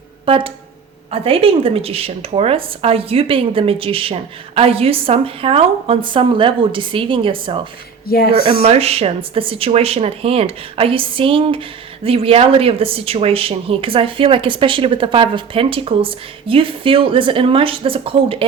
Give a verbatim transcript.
But are they being the magician, Taurus? Are you being the magician? Are you somehow, on some level, deceiving yourself? Yes. Your emotions, the situation at hand. Are you seeing the reality of the situation here? Because I feel like, especially with the Five of Pentacles, you feel there's an emotion, there's a cold